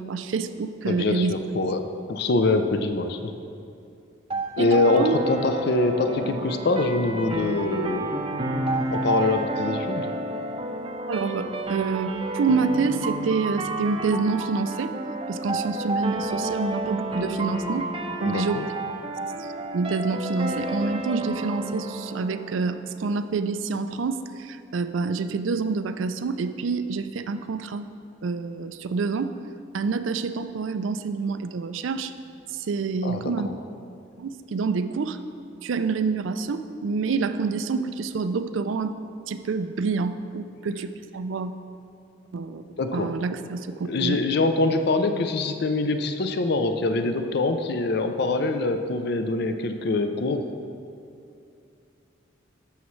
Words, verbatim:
page Facebook Ah, euh, bien et les sûr, pour, heu, pour sauver un peu d'image, oui. Et Et heu, toi? entre-temps, tu as fait tu as fait quelques stages au niveau de en parallèle avec tes études? Alors, heu, pour ma thèse, c'était, heu, c'était une thèse non financée, parce qu'en sciences humaines et sociales, on n'a pas beaucoup de financement, donc j'ai opté D'accord. une thèse non financée. En même temps, je l'ai financée s avec, heu, ce qu'on appelle ici en France, heu, ben, j'ai fait deux ans de vacations et puis j'ai fait un contrat, heu, sur deux ans, un attaché temporaire d'enseignement et de recherche. C'est Ah comme un d'accord. qui donne des cours, tu as une rémunération, mais la condition que tu sois doctorant un petit peu brillant, que tu puisses avoir, heu, ben, D'accord. l'accès à ce concours-là. J'ai j'ai entendu parler que ce système il existe aussi au Maroc. Il y avait des doctorants qui, heu, en parallèle, heu, pouvaient donner quelques cours.